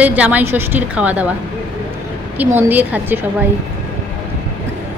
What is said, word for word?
জামাই ষষ্ঠীর খাওয়া দাওয়া কি মন দিয়ে খাচ্ছে সবাই।